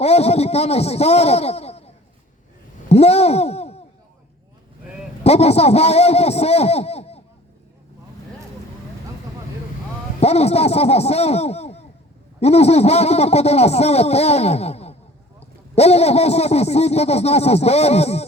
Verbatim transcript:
Hoje ficar na história. Não! Para salvar eu e você. Para nos dar salvação e nos livrar de uma condenação eterna. Ele levou sobre si todas as nossas dores.